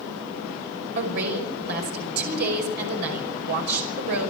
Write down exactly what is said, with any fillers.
A rain lasting two days and a night washed the road